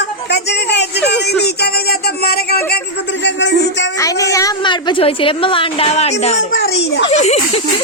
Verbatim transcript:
അതിന് ഞാൻ മടുപ്പ ചോദിച്ചില്ല അമ്മ വേണ്ട വേണ്ട